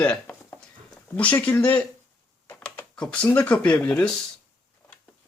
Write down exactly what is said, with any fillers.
Bu şekilde kapısını da kapayabiliriz.